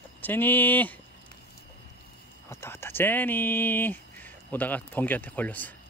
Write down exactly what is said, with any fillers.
제니 왔다 왔다. 제니 오다가 번개한테 걸렸어.